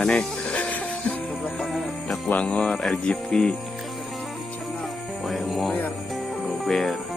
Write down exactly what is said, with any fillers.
Aneh. Dak Bangor, R G P, Waemo, Gober.